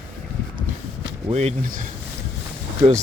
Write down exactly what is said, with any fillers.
waiting because